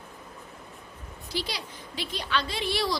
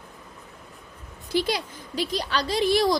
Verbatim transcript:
ठीक है। देखिए अगर ये होता